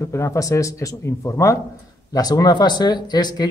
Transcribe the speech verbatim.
La primera fase es eso, informar. La segunda fase es que